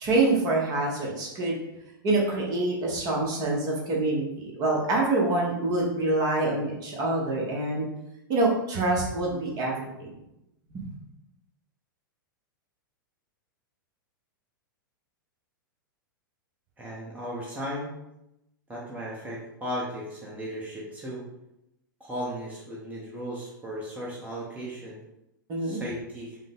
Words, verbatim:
trained for hazards could, you know, create a strong sense of community. Well, everyone would rely on each other and, you know, trust would be everything. And over time, that might affect politics and leadership too. Colonies would need rules for resource allocation, Mm-hmm. safety,